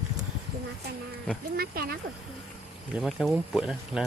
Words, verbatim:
Dimakan lah. Dia makan apa? Dia makan rumput lah.